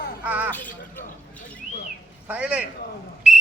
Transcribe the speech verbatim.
Silent.